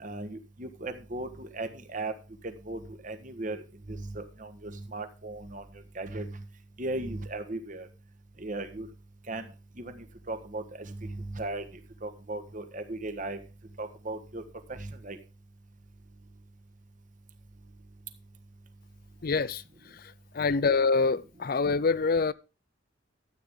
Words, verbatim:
Uh, you, you can go to any app, you can go to anywhere in this uh, on your smartphone, on your gadget. A I is everywhere. Yeah, you can, even if you talk about the education side, if you talk about your everyday life, if you talk about your professional life. Yes, and uh, however, uh,